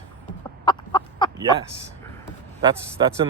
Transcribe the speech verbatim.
Yes. That's, that's in